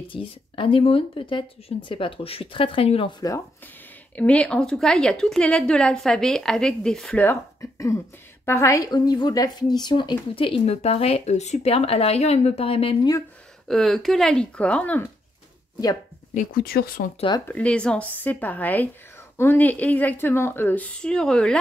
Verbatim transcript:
Anémone peut-être, je ne sais pas trop. Je suis très très nulle en fleurs. Mais en tout cas, il y a toutes les lettres de l'alphabet avec des fleurs. Pareil, au niveau de la finition, écoutez, il me paraît euh, superbe. À l'arrière, il me paraît même mieux euh, que la licorne. Il y a, les coutures sont top. Les anses, c'est pareil. On est exactement euh, sur euh, la